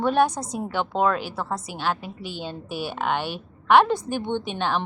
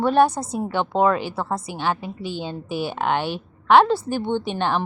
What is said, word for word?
Mula sa Singapore, ito kasing ating kliyente ay halos libutin na ang